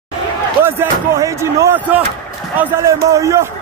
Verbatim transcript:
Ô Zé, corrente de novo, ó os alemão aí, ó.